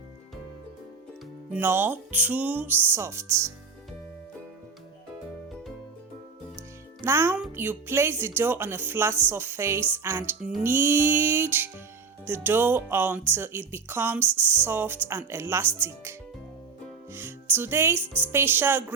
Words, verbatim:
not too soft. Now you place the dough on a flat surface and knead the dough until it becomes soft and elastic. Today's special